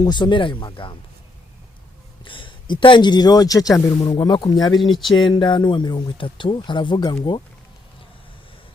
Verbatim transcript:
ngusomera ayo magambo. Itangiriro igice cya mbere umurongo wa makumyabiri n'icyenda n'uwa mirongo itatu haravuga ngo